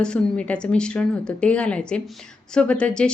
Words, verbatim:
लसूण मिठाचं मिश्रण होतं ते घालायचे. सोबतच जे